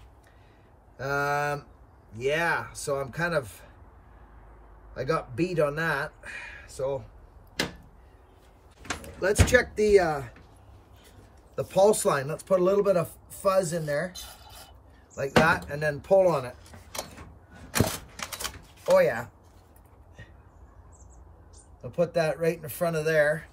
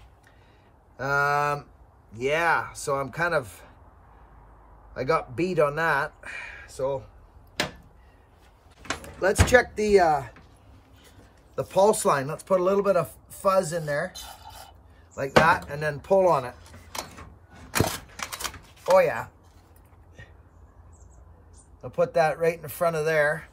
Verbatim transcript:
Um, yeah, so I'm kind of, I got beat on that. So let's check the, uh, the pulse line. Let's put a little bit of fuzz in there like that and then pull on it. Oh yeah. I'll put that right in the front of there.